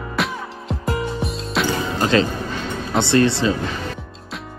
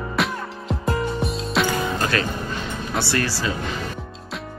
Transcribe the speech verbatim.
Okay, I'll see you soon.